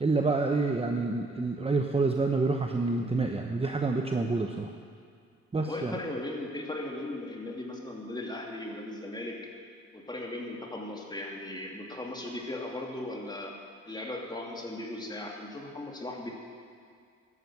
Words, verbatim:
الا بقى ايه يعني القليل خالص بقى انه بيروح عشان الانتماء يعني، ودي حاجه ما بقتش موجوده بصراحه. هو بس ايه يعني الفرق ما بين ايه الفرق ما بين النادي مثلا النادي الاهلي ونادي الزمالك، والفرق ما بين منتخب مصر؟ يعني منتخب مصر دي فرقه برضه، ولا اللعيبه بتوعها مثلا بيبقوا ازاي؟ عشان بشوف محمد صلاح